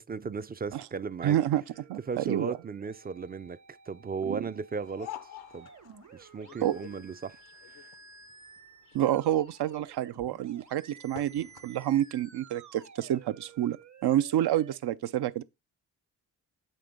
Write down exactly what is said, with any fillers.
ان انت الناس مش عايز تتكلم معاك، تفهمش الغلط ايوه. من الناس ولا منك. طب هو انا اللي فيها غلط؟ طب مش ممكن هو يبقى هما اللي صح؟ هو بص، عايز اقول لك حاجه. هو الحاجات الاجتماعيه دي كلها ممكن انت تكتسبها بسهوله، يعني مش سهوله قوي بس هتكتسبها كده.